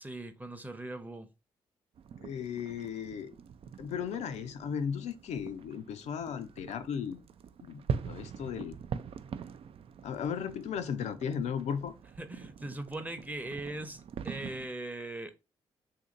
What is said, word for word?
Sí, cuando se ríe Boo. Eh, pero no era esa. A ver, entonces, ¿qué? Empezó a alterar el- esto del... A, a ver, repíteme las alternativas de nuevo, porfa. Se supone que es eh,